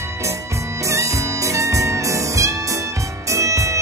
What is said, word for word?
(no speech)